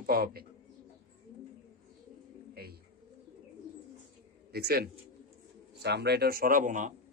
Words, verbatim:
পাবে, এই দেখছেন। আমরা এটা সরাবো না,